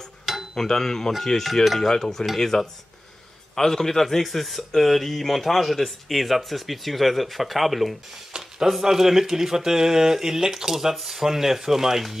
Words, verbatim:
und dann montiere ich hier die Halterung für den E-Satz. Also kommt jetzt als nächstes äh, die Montage des E-Satzes bzw. Verkabelung. Das ist also der mitgelieferte Elektrosatz von der Firma